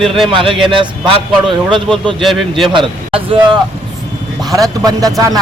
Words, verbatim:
निर्णय मागे घेण्यास भाग पाडू एवढंच बोलतो. जय भीम, जय भारत. आज भारत बंदचा